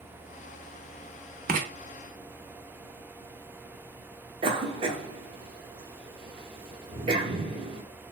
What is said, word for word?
(no speech)